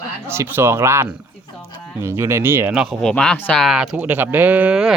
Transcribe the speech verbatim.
สิบสองล้านนี่อยู่ในนี้เนาะครับผมอ่ะสาธุเด้อครับเด้อ